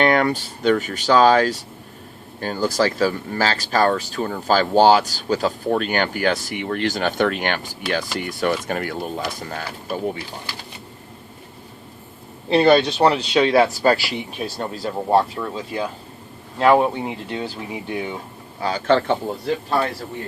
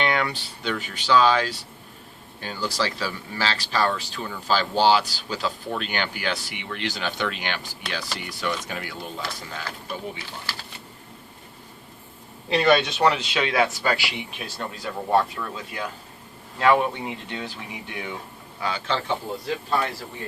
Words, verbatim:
grams. There's your size. And it looks like the max power is two hundred five watts with a forty amp E S C. We're using a thirty amp E S C, so it's going to be a little less than that, but we'll be fine. Anyway, I just wanted to show you that spec sheet in case nobody's ever walked through it with you. Now what we need to do is we need to uh, cut a couple of zip ties that we